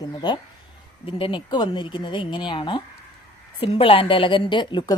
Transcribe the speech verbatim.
ഇതിൻ്റെ നെക്ക് വന്നിരിക്കുന്നത് ഇങ്ങനെയാണ്. Simple and elegant look